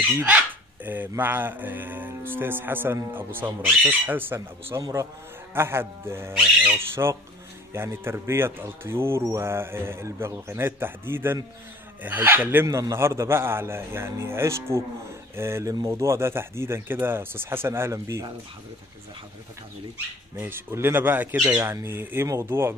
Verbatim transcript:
جديد مع الأستاذ حسن أبو سمرة. الأستاذ حسن أبو سمرة أحد عشاق يعني تربية الطيور والبغبغانات تحديدا. هيكلمنا النهارده بقى على يعني عشقه للموضوع ده تحديدا كده. يا أستاذ حسن أهلا بيك. أهلا بحضرتك، ازي حضرتك عامل إيه؟ ماشي، قول لنا بقى كده يعني إيه موضوع